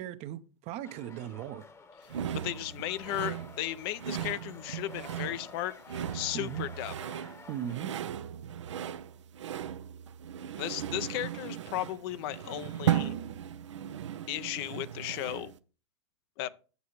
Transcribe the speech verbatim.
character who probably could have done more. But they just made her, they made this character who should have been very smart, super dumb. Mm-hmm. This, this character is probably my only issue with the show. Uh,